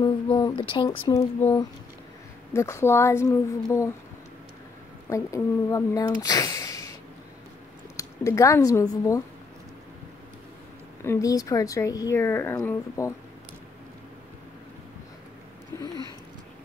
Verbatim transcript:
movable, the tank's movable, the claw's movable. Like, move up now. The gun's movable. And these parts right here are movable.